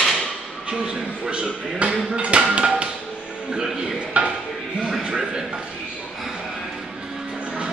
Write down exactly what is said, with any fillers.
Chosen for superior performance. Goodyear. More driven.